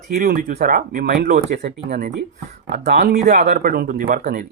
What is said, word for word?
Theory ఉంది చూసారా, మీ మైండ్లో వచ్చే సెట్టింగ్ అనేది దాని మీదే ఆధారపడి ఉంటుంది వర్క్ అనేది.